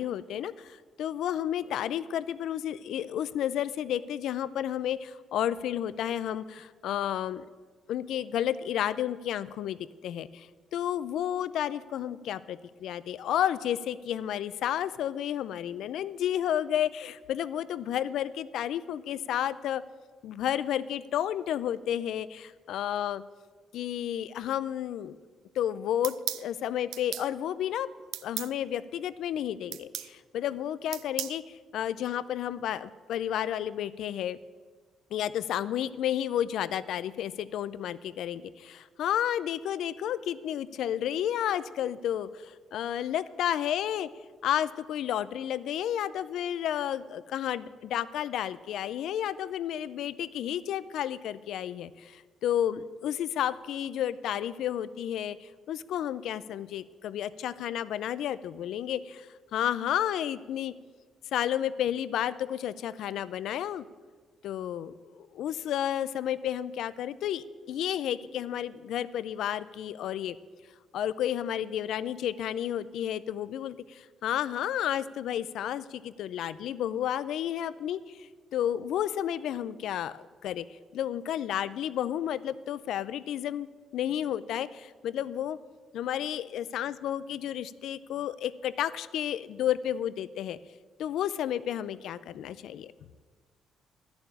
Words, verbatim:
होते हैं ना, तो वो हमें तारीफ़ करते पर उस इ उस नज़र से देखते जहाँ पर हमें ऑड फ़ील होता है, हम अ, उनके गलत इरादे उनकी आँखों में दिखते हैं। तो वो तारीफ़ को हम क्या प्रतिक्रिया दें? और जैसे कि हमारी सास हो गई, हमारी ननद जी हो गए, मतलब वो तो भर-भर के तारीफ़ों के साथ भर-भर के टोंट होते हैं अ, कि हम तो वो समय पे, और वो भी ना हमें व्यक्तिगत में नहीं देंगे। मतलब वो क्या करेंगे, अ, जहाँ पर हम प परिवार वाले बैठे हैं या तो सामूहिक में ही वो ज़्यादा तारीफ़ ऐसे टोंट मार के करेंगे। हाँ, देखो, देखो कितनी उछल रही है आजकल तो। अ, लगता है आज तो कोई लॉटरी लग गई है, या तो फिर अ, कहाँ डाका डाल के आई है, या तो फिर मेरे बेटे की ही जेब खाली करके आई है। तो उस हिसाब की जो तारीफ़ें होती है उसको हम क्या समझे, कभी अच्छा खाना बना दिया तो बोलेंगे हाँ, हाँ, इतनी सालों में पहली बार तो कुछ अच्छा खाना बनाया। तो उस अ, समय पे हम क्या करें, तो ये है कि, कि हमारे घर परिवार की, और ये और कोई हमारी देवरानी जेठानी होती है तो वो भी बोलती हाँ, हाँ, आज तो भाई सास जी की तो लाडली बहू आ गई है अपनी। तो वो समय पे हम क्या करें, मतलब उनका लाडली बहू मतलब तो फेवरेटिज़्म नहीं होता है, मतलब वो हमारी सास बहू के जो रिश्ते को एक कटाक्ष के दौर पे वो देते हैं। तो वो समय पे हमें क्या करना चाहिए?